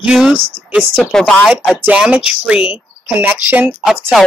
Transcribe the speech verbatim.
used is to provide a damage-free connection of tow